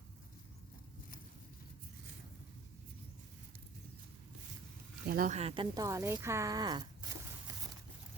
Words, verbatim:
เดี๋ยวเราหากันต่อเลยค่ะ